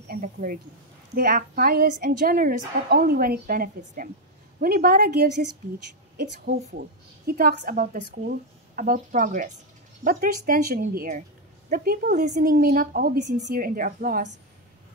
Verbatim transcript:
and the clergy. They act pious and generous, but only when it benefits them. When Ibarra gives his speech, it's hopeful. He talks about the school, about progress. But there's tension in the air. The people listening may not all be sincere in their applause.